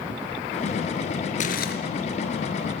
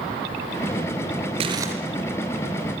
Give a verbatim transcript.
(no speech)